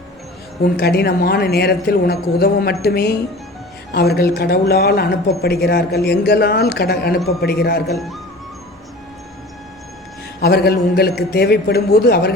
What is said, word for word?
உன் கடினமான நேரத்தில் உனக்கு உதவ மட்டுமே அவர்கள் கடவுளால் அனுப்பப்படுகிறார்கள், எங்களால் கட அனுப்பப்படுகிறார்கள். அவர்கள் உங்களுக்கு தேவைப்படும் போது அவர்கள்